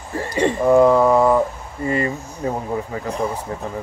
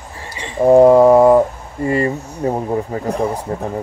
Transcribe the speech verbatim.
აა и მე მოგორებ მე კატალოგს მე თანა